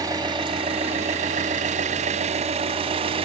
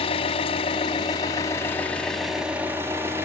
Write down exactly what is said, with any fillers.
(no speech)